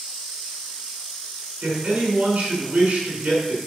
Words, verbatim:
If anyone should wish to get the